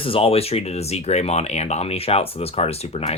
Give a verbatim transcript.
is always treated as Z Greymon and Omni Shout, so this card is super nice.